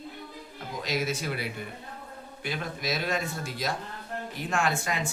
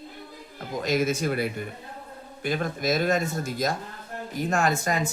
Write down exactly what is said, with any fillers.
അപ്പോൾ ഏകദേശം ഇവിടെ ആയിട്ട് വരും. പിന്നെ വേറൊരു കാര്യം ശ്രദ്ധിക്കുക, ഈ നാല് സ്റ്റാൻഡ്സ്